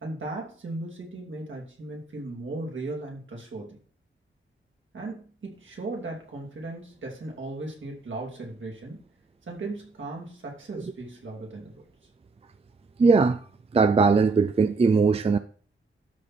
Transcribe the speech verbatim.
And that simplicity made the achievement feel more real and trustworthy. And it showed that confidence doesn't always need loud celebration. Sometimes calm success speaks louder than the words. Yeah, that balance between emotion